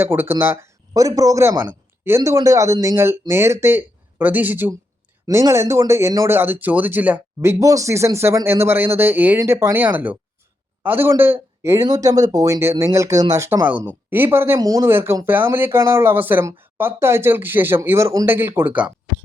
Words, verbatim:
കൊടുക്കുന്ന ഒരു പ്രോഗ്രാമാണ്. എന്തുകൊണ്ട് അത് നിങ്ങൾ നേരത്തെ പ്രതീക്ഷിച്ചു? നിങ്ങൾ എന്തുകൊണ്ട് എന്നോട് അത് ചോദിച്ചില്ല? ബിഗ് ബോസ് സീസൺ സെവൻ എന്ന് പറയുന്നത് ഏഴിൻ്റെ പണിയാണല്ലോ. അതുകൊണ്ട് എഴുന്നൂറ്റമ്പത് പോയിന്റ് നിങ്ങൾക്ക് നഷ്ടമാകുന്നു. ഈ പറഞ്ഞ മൂന്ന് പേർക്കും ഫാമിലിയെ കാണാനുള്ള അവസരം പത്താഴ്ചകൾക്ക് ശേഷം ഇവർ ഉണ്ടെങ്കിൽ കൊടുക്കാം.